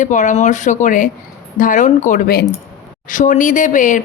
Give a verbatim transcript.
পরামর্শ করে ধারণ করবেন। শনিদেবের